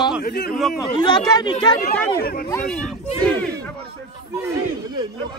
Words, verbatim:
Kenny, Kenny, Kenny.